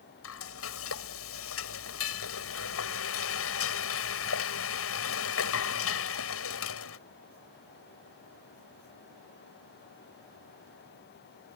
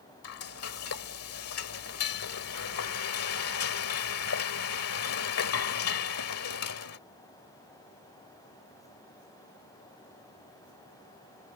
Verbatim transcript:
(no speech)